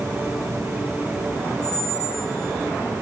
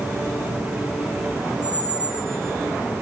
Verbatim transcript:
(no speech)